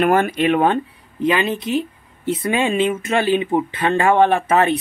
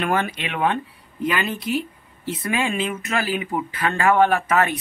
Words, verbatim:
one L one, यानी कि इसमें न्यूट्रल इनपुट ठंडा वाला तार